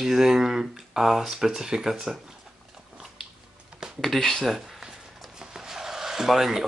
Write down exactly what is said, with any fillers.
řízení a specifikace. Když se balení